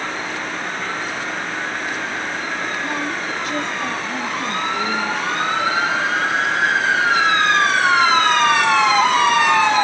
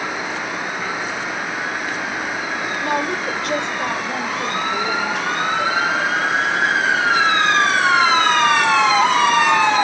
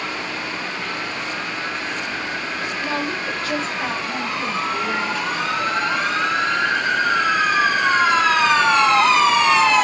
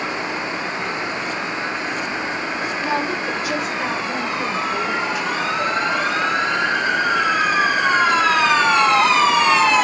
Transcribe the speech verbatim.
Now look at just that one thing for a while.